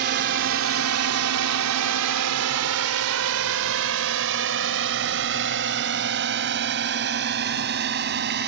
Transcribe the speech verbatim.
(no speech)